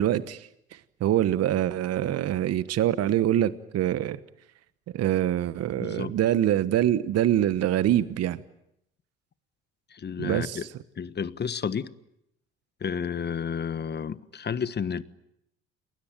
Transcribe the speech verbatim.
دلوقتي هو اللي بقى يتشاور عليه ويقول لك آه، آه، ده بالظبط. ال- ده ال- ده الغريب يعني. ال- بس ال- القصة دي آه، خلت إن